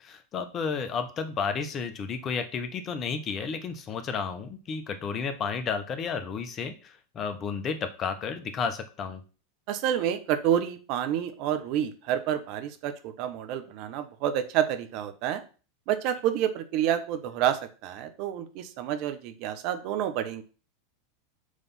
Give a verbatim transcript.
तो अब अब तक बारिश से जुड़ी कोई एक्टिविटी तो नहीं की है, लेकिन सोच रहा हूँ कि कटोरी में पानी डालकर या रुई से अ, बूंदे टपकाकर दिखा सकता हूँ। असल में कटोरी, पानी और रुई घर पर बारिश का छोटा मॉडल बनाना बहुत अच्छा तरीका होता है। बच्चा खुद ये प्रक्रिया को दोहरा सकता है तो उनकी समझ और जिज्ञासा दोनों बढ़ेंगी।